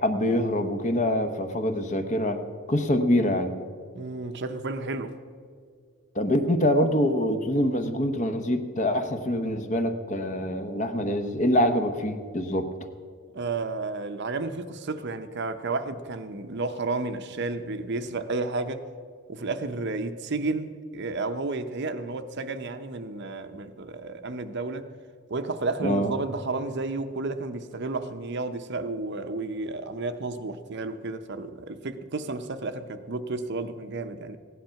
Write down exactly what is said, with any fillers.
حب يهرب وكده ففقد الذاكرة، قصة كبيرة يعني. امم شكله فيلم حلو. طب انت برضو تقول لي مسجون ترانزيت ده احسن فيلم بالنسبة لك آه، لأحمد عز، ايه اللي عجبك فيه بالظبط؟ آه اللي عجبني فيه قصته، يعني ك... كواحد كان اللي هو حرامي نشال بي- بيسرق اي حاجه، وفي الاخر يتسجن، او هو يتهيأ له ان هو اتسجن يعني من آه، من آه، امن الدوله، ويطلع في الاخر ان الضابط اه. ده حرامي زيه، وكل ده كان بيستغله عشان يقعد يسرق له وعمليات نصب واحتيال وكده. فالفكره القصه نفسها في الاخر كانت بلوت تويست برضه، كان جامد يعني.